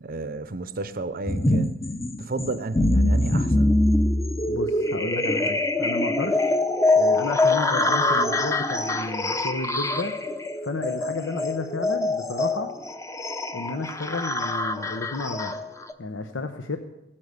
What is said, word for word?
آه، في مستشفى او ايا كان، تفضل انهي يعني انهي احسن؟ بص هقول لك على حاجه، انا ما اقدرش آه، انا عشان انا غلطان في الموضوع بتاع ال- شغل البيت ده. فانا الحاجه اللي انا عايزها فعلا بصراحه ان انا اشتغل الاثنين على بعض، يعني اشتغل في شركه